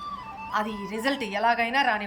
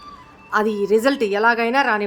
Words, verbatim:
అది రిజల్ట్ ఎలాగైనా రాని